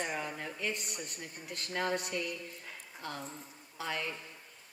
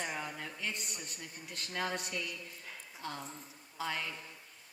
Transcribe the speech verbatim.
There are no ifs, there's no conditionality. Um, I